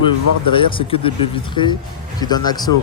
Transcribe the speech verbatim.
Vous pouvez voir derrière, c'est que des baies vitrées qui donnent accès au